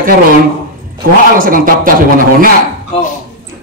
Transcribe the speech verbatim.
karon kuha lang sa ng tapta sa wanahon na. Oo.